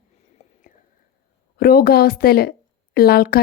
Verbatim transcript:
രോഗാവസ്ഥയിൽ ഉള്ള ആൾക്കാർ